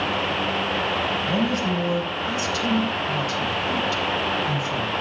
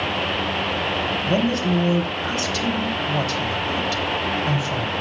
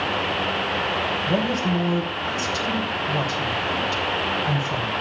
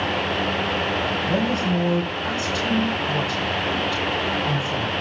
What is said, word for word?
One is more custom what he liked and followed.